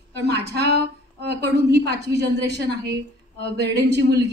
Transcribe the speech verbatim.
कारण माझ्या कडून ही पाचवी जनरेशन आहे, बेर्डेंची मुलगी